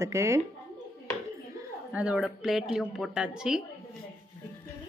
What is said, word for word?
அதோட பிளேட்லயும் போட்டாச்சு.